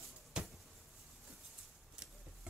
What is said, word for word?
(no speech)